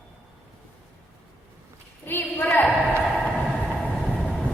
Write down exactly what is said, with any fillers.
Three, four.